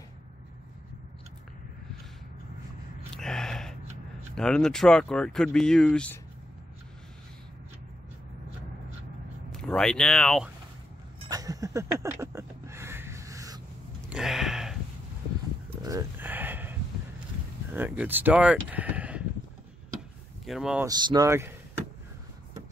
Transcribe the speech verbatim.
Not in the truck, or it could be used. Right now. Good start. Get them all snug.